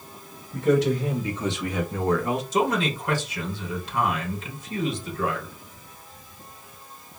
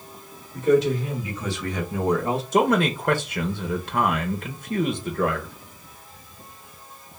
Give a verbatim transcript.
We go to him because we have nowhere else. So many questions at a time confuse the driver.